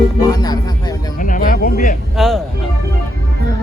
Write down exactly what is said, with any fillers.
หันหน้าไปทางไฟมันยังหันหน้ามาผมพี่เออ